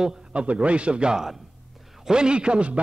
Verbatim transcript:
of the grace of God. When he comes back,